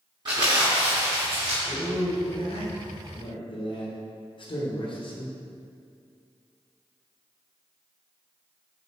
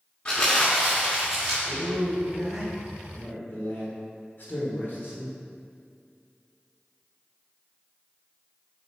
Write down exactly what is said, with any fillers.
Ooh, you guy. Sorry for that. Stirring restlessly.